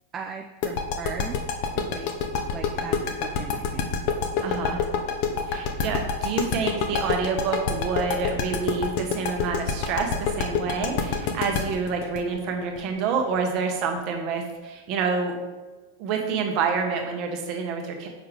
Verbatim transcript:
I prefer to wait, like have the book in my hand. Uh-huh. Do, do you think the audiobook would relieve the same amount of stress the same way as you like reading from your Kindle? Or is there something with, you know, with the environment when you're just sitting there with your Kindle?